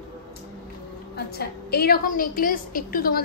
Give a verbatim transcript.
আচ্ছা, এইরকম নেকলেস একটু তোমাদের